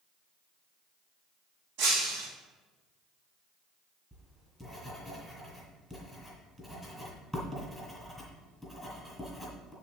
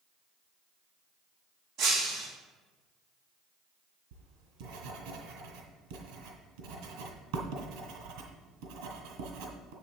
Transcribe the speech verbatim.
(no speech)